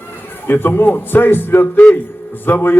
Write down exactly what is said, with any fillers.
І тому цей святий завоював